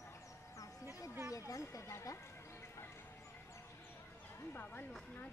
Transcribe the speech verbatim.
আপনি তো দিয়ে দেন তো দাদা। বাবা লোকনাথ